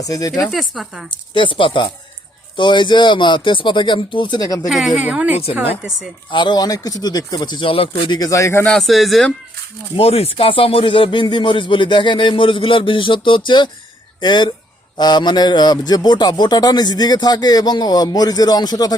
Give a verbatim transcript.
তেজপাতা তেজপাতা তো এই যে তেজপাতা কি আপনি তুলছেন এখান থেকে তুলছেন না আরো অনেক কিছু তো দেখতে পাচ্ছি চলো একটু ওইদিকে যাই এখানে আছে এই যে মরিচ কাঁচা মরিচ বিন্দি মরিচ বলি দেখেন এই মরিচ গুলার বিশেষত্ব হচ্ছে এর মানে যে বোটা বোটাটা নিচের দিকে থাকে এবং মরিচের অংশটা